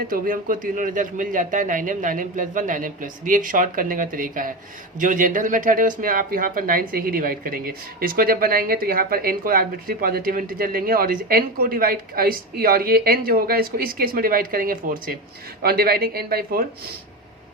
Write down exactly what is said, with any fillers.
तो भी हमको तीनों रिजल्ट मिल जाता है, nine M, nine M plus one, nine M plus. ये एक शॉर्ट करने का तरीका है। जो जनरल मेथड है उसमें आप यहाँ पर नाइन से ही डिवाइड करेंगे। इसको जब बनाएंगे तो यहाँ पर एन को आर्बिट्री पॉजिटिव इंटीजर लेंगे और इस एन को डिवाइड और ये एन जो होगा इसको इस केस में डिवाइड करेंगे फोर से। On dividing N by four